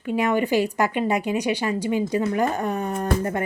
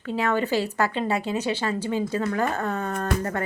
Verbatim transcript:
പിന്നെ ആ ഒരു ഫേസ് പാക്ക് ഉണ്ടാക്കിയതിന് ശേഷം അഞ്ച് മിനിറ്റ് നമ്മൾ എന്താ പറയുക